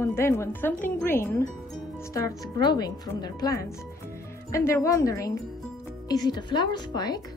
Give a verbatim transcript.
And then when something green starts growing from their plants and they're wondering, is it a flower spike